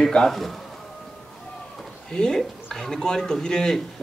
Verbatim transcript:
कहाँ थियो? ए, खाने को अरे तो ही रे